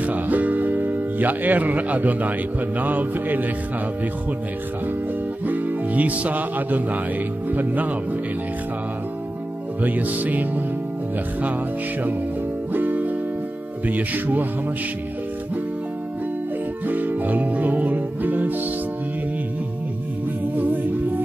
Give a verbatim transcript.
יאר אדוני פניו אליך וחונך, יישא אדוני פניו אליך וישים לך שלום. בישוע המשיח. The Lord bless thee.